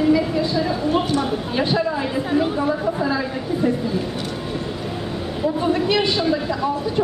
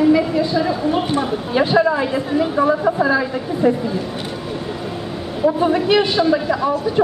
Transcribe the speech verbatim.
Mehmet Yaşar'ı unutmadık. Yaşar ailesinin Galatasaray'daki sesiyiz. otuz iki yaşındaki altı